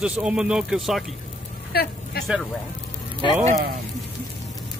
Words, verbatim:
This Omonogasaki. You said it wrong. Oh. Um,